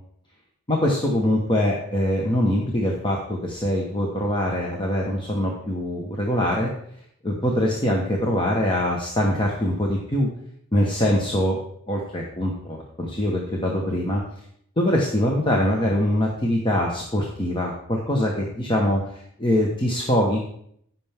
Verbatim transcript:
Ma questo comunque, ehm, non implica il fatto che se vuoi provare ad avere un sonno più regolare, uhm, potresti anche provare a stancarti un po' di più, nel senso, oltre appunto al consiglio che ti ho dato prima, dovresti valutare magari un'attività sportiva, qualcosa che diciamo, ehm, ti sfoghi